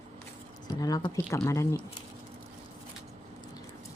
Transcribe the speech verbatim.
เสร็จแล้วเราก็พลิกกลับมาด้านนี้